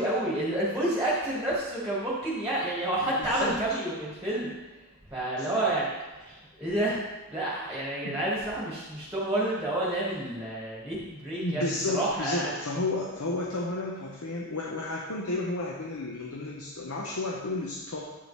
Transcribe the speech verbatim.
قوي. الفويس اكتر نفسه كان ممكن يعني هو حتى عمل كاميو في الفيلم، فاللي هو يعني ايه ده؟ لا يعني يا جدعان الصراحه مش مش توم هولاند هو اللي عامل ليد بريك يعني الصراحه. فهو فهو توم هولاند حرفيا وهيكون تقريبا هو هيكون من ضمن ما اعرفش هو هيكون الستوب